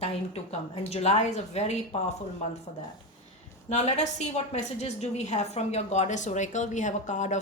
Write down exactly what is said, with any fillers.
time to come. And July is a very powerful month for that. Now let us see what messages do we have from your Goddess Oracle. We have a card of